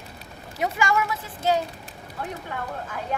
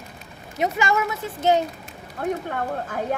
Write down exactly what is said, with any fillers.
Yung flower mo, sis, gay. Oh, yung flower. Ayan.